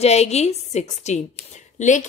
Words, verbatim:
जाएगी सिक्सटीन। लेकिन